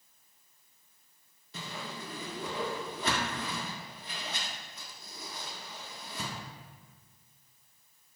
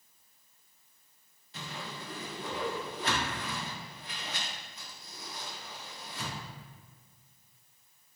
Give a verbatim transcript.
(no speech)